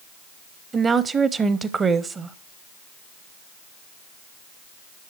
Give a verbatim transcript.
And now to return to Creosa.